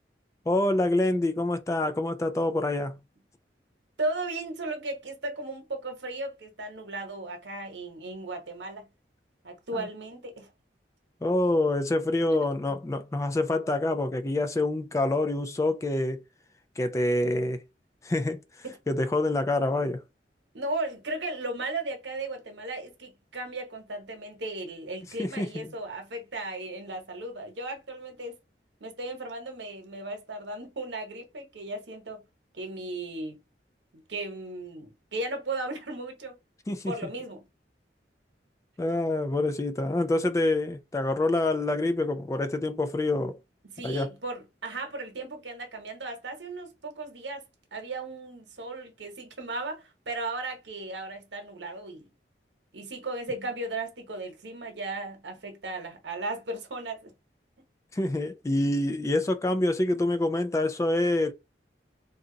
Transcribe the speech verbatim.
Hola Glendy, ¿cómo está? ¿Cómo está todo por allá? Todo bien, solo que aquí está como un poco frío, que está nublado acá en, en Guatemala actualmente. Oh, ese frío no, no- nos hace falta acá porque aquí hace un calor y un sol que, que te, que te jode en la cara, vaya. No, creo que lo malo de acá de Guatemala es que cambia constantemente el, el clima y eso afecta en la salud. Yo actualmente es- me estoy enfermando, me, me va a estar dando una gripe que ya siento que mi, que, mm, que ya no puedo hablar mucho por lo mismo. Ah, pobrecita. Ah, entonces te, te agarró la, la gripe como por este tiempo frío Sí, allá. por, ajá, por el tiempo que anda cambiando. Hasta hace unos pocos días había un sol que sí quemaba, pero ahora que ahora está nublado y, y sí con ese cambio drástico del clima ya afecta a, la- a las personas. Y, y esos cambios así que tú me comentas, eso es